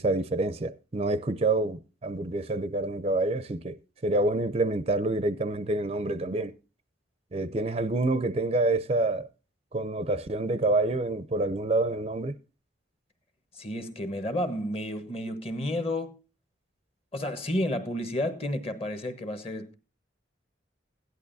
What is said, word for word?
esa diferencia. No he escuchado hamburguesas de carne de caballo, así que sería bueno implementarlo directamente en el nombre también. Eh, ¿tienes alguno que tenga esa connotación de caballo en- por algún lado en el nombre? Sí, es que me daba medio, medio que miedo. O sea, sí, en la publicidad tiene que aparecer que va a ser